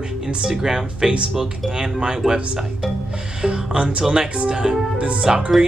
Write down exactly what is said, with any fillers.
Instagram, Facebook, and my website. Until next time, this is Zachary.